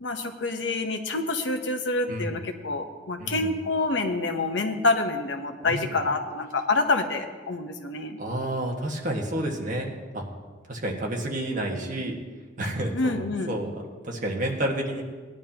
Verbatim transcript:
まあ、食事にちゃんと集中するっていうのはうん。結構、まあ、健うん。康面でもメンタル面でも大事かなってなんか改めて思うんですよね。ああ、確かにそうですね。あ、確かに食べ過ぎないし、えっうんと、うん。そう、あ、確かにメンタル的に